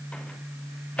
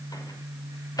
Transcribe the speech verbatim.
(no speech)